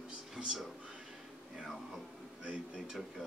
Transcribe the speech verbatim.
So, you know, they, they took uh,